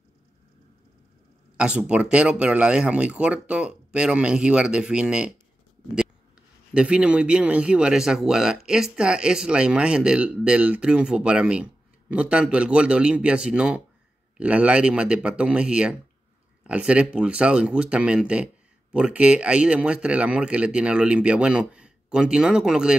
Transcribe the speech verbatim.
a su portero, pero la deja muy corto. Pero Mengíbar define, de, define muy bien Mengíbar esa jugada. Esta es la imagen del, del triunfo para mí. No tanto el gol de Olimpia, sino las lágrimas de Patón Mejía al ser expulsado injustamente, porque ahí demuestra el amor que le tiene al Olimpia. Bueno, continuando con lo que